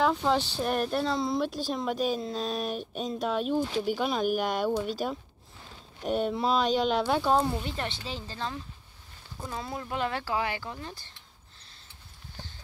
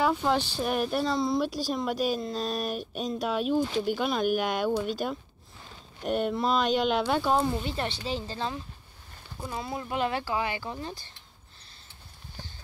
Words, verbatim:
rahvas, täna ma mõtlesin, ma teen enda YouTube'i kanalile uue video. Ma ei ole väga ammu videosi teinud enam, kuna mul pole väga aega olnud.